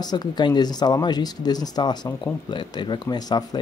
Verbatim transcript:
Basta clicar em desinstalar Magisk e desinstalação completa. Ele vai começar a